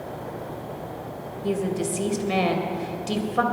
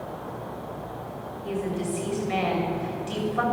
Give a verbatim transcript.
He is a deceased man, defunct.